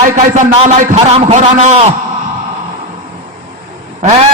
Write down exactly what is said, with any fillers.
ऐकायचा नालायक हरामखोरांनो.